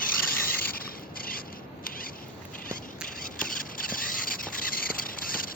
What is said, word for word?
(no speech)